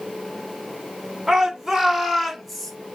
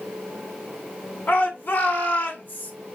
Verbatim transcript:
Advance!